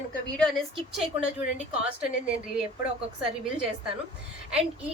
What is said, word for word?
ఇంకా వీడియో అనేది స్కిప్ చేయకుండా చూడండి. కాస్ట్ అనేది నేను ఎప్పుడో ఒక్కొక్కసారి రివీల్ చేస్తాను. అండ్ ఈ